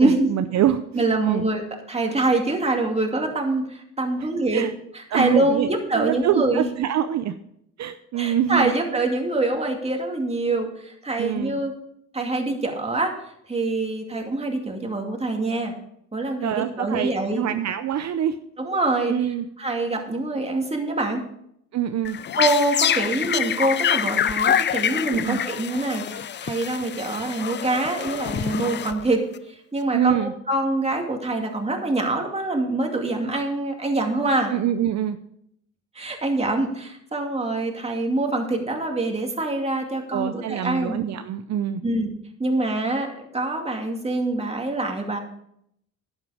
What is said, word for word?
Mình hiểu. Mình là một Ừm. người c thầy thầy chứ, thầy là một người có cái tâm tâm hướng thiện, Tâm thầy hướng luôn giúp thiện, đỡ nó những cứ người sao sao á nhỉ? Ừm. thầy giúp đỡ những người ở ngoài kia rất là nhiều. Thầy Ừm. như thầy hay đi chợ á, thì thầy cũng hay đi chợ cho vợ của thầy nha. Mỗi lần thầy Trời đi ơi, sao chợ như thầy vậy hoàn hảo quá đi! đúng rồi, Ừm. thầy gặp những người ăn xin á bạn. Ừm, ừm. Cô có kiểu với mình, cô tức là vợ thầy á, có kể với mình một câu chuyện như thế này: thầy đi ra ngoài chợ thầy mua cá với lại mua một phần thịt, nhưng mà con Ừm. con gái của thầy là còn rất là nhỏ, lúc đó là mới tuổi dặm ăn ăn dặm không Ừm, à. ừm, ừm, ừm. Ăn dặm, xong rồi thầy mua phần thịt đó đó về để xay ra cho con Ồ, của sai thầy lầm ăn. đồ ăn dặm, ừm. Ừm, nhưng mà á, có bà ăn xin bà ấy lại bà